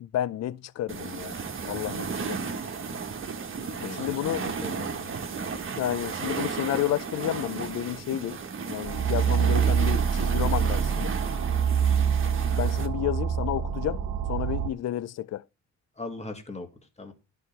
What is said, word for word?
Ben net çıkardım ya. Vallahi. Şimdi bunu yani şimdi bunu senaryolaştıracağım ben. Bu benim şeydi. Yani yazmam gereken bir çizgi roman dersi. Ben şunu bir yazayım sana okutacağım. Sonra bir irdeleriz tekrar. Allah aşkına okut. Tamam.